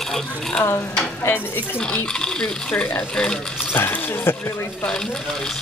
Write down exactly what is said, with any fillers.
Um, and it can eat fruit forever, which is really fun.